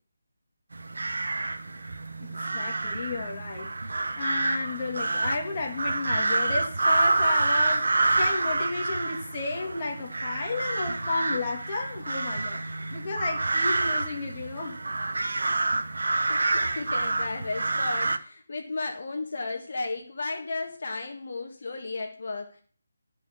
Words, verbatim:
Exactly, you're right. And uh, like I would admit my weirdest thought was, can motivation be saved like a file and open letter? Oh my god. Because I keep losing it, you know. Yes, I respond with my own search like, why does time move slowly at work?